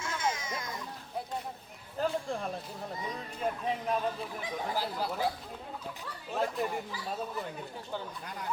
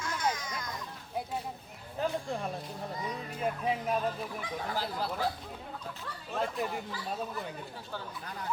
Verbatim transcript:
ঠ্যাং আবার